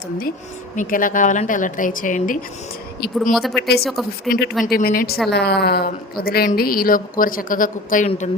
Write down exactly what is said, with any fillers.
ఉంది. మీకు ఎలా కావాలంటే అలా ట్రై చేయండి. ఇప్పుడు మూత పెట్టేసి ఒక ఫిఫ్టీన్ టు ట్వంటీ మినిట్స్ అలా వదిలేయండి. ఈలోపు కూర చక్కగా కుక్ అయి ఉంటుంది.